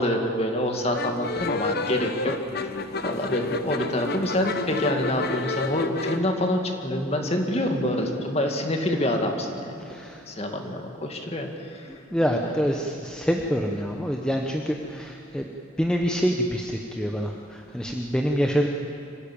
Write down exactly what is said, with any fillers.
böyle on saat anlattım ama gerek yok. Valla benim o bir tarafım. Sen peki yani ne yapıyorsun? Sen o filmden falan çıktın dedim. Ben seni biliyorum bu arada. Sen bayağı sinefil bir adamsın yani. Sinemanın ama koşturuyor. Ya da seviyorum ya ama yani çünkü bir nevi şey gibi hissettiriyor bana. Hani şimdi benim yaşadığım